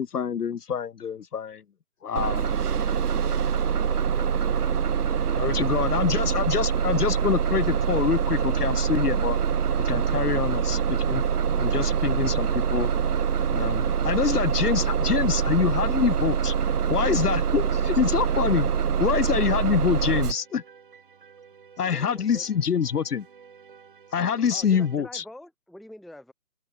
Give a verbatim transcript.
Doing fine, doing fine, doing fine. Wow. Glory to God. I'm just, I'm just, I'm just going to create a poll real quick. Okay, I'm still here, but we can carry on as speaking. I'm just pinging some people. Um, I noticed that James, James, you hardly vote. Why is that? It's not funny. Why is that you hardly vote, James? I hardly see James voting. I hardly see you vote.